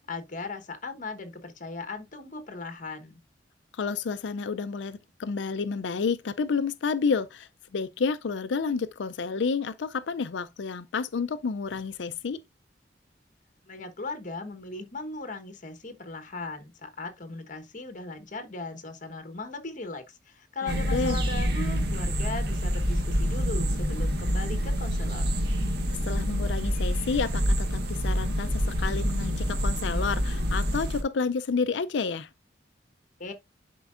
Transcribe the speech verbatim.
agar rasa aman dan kepercayaan tumbuh perlahan. Kalau suasana udah mulai kembali membaik tapi belum stabil, sebaiknya keluarga lanjut konseling atau kapan ya waktu yang pas untuk mengurangi sesi? Banyak keluarga memilih mengurangi sesi perlahan saat komunikasi udah lancar dan suasana rumah lebih rileks. Kalau ada Oke, masalah baru, keluarga bisa berdiskusi dulu sebelum kembali ke konselor. setelah mengurangi sesi, apakah tetap disarankan sesekali mengecek ke konselor atau cukup lanjut sendiri aja ya? Oke,